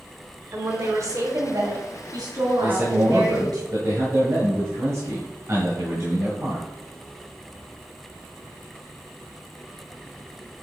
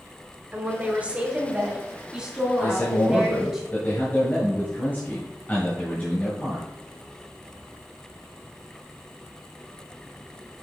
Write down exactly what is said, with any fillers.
And when they were safe in bed, he stole out his marriage. That they had their linen with Kerensky and that they were doing their part.